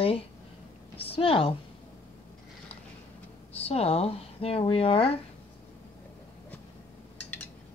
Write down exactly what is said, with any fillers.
smell. So there we are.